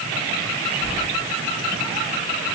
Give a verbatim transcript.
(no speech)